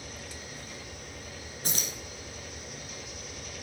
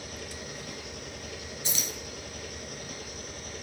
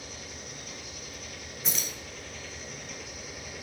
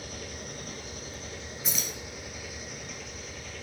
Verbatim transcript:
(no speech)